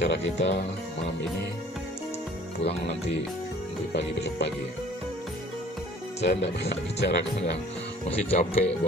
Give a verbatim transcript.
Cara kita malam ini pulang nanti untuk pagi besok pagi. Saya tidak bisa bicara karena masih capek.